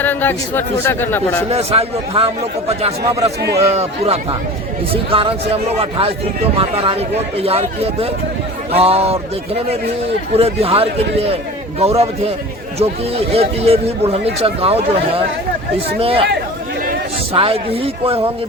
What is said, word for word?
इस बार छोटा करना पड़ा। पिछले साल जो था हम लोग को पचासवां वर्ष पूरा था, इसी कारण से हम लोग अट्ठाईस फीट को माता रानी को तैयार किए थे और देखने में भी पूरे बिहार के लिए गौरव थे। जो कि एक ये भी बुढ़नीचक गांव जो है इसमें शायद ही कोई होंगे